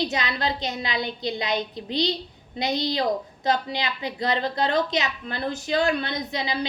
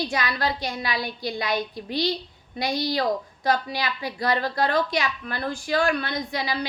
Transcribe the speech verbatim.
जानवर कहलाने के लायक भी नहीं हो। तो अपने आप पे गर्व करो कि आप मनुष्य और मनुष्य जन्म में